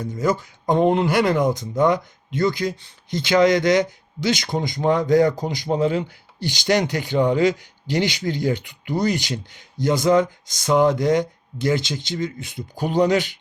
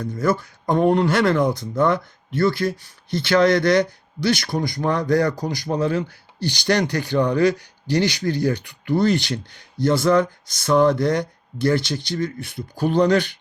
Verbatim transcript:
yok. Ama onun hemen altında diyor ki hikayede dış konuşma veya konuşmaların içten tekrarı geniş bir yer tuttuğu için yazar sade, gerçekçi bir üslup kullanır.